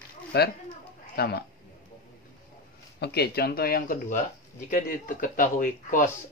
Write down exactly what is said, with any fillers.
pertama. Oke, contoh yang kedua, jika diketahui cos